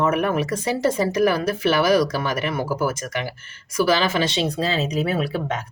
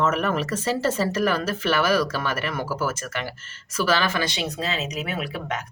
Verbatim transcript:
மாடலில் உங்களுக்கு சென்டர் சென்டரில் வந்து ஃப்ளவர் இருக்க மாதிரி முகப்பை வச்சுருக்காங்க. சூப்பரான ஃபினிஷிங்ஸுங்க. இதுலேயுமே உங்களுக்கு பேக்